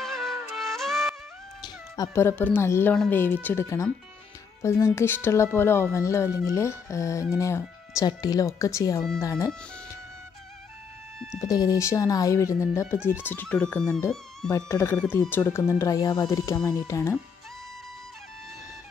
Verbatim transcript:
അപ്പുറപ്പുറം നല്ലോണം വേവിച്ചെടുക്കണം. അപ്പോൾ അത് നിങ്ങൾക്ക് ഇഷ്ടമുള്ള പോലെ ഓവനിലോ അല്ലെങ്കിൽ ഇങ്ങനെ ചട്ടിയിലോ ഒക്കെ ചെയ്യാവുന്നതാണ്. ഇപ്പോൾ ഏകദേശം ഞാൻ ആയി വരുന്നുണ്ട്. അപ്പോൾ തിരിച്ചിട്ടിട്ട് കൊടുക്കുന്നുണ്ട്. ബട്ടർ ഇടയ്ക്കിടയ്ക്ക് തിരിച്ചു കൊടുക്കുന്നുണ്ട്, ഡ്രൈ ആവാതിരിക്കാൻ വേണ്ടിയിട്ടാണ്.